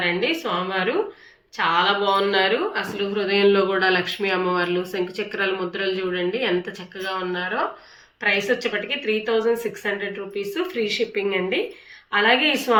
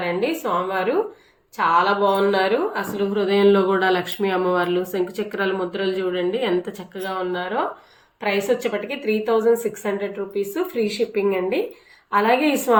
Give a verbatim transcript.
అండి స్వామివారు చాలా బాగున్నారు. అసలు హృదయంలో కూడా లక్ష్మీ అమ్మవార్లు శంకు చక్రాల ముద్రలు చూడండి ఎంత చక్కగా ఉన్నారో. ప్రైస్ వచ్చేప్పటికి three thousand six hundred rupees, free shipping అండి. అలాగే ఈ స్వామి